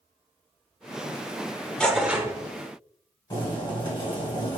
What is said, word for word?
(no speech)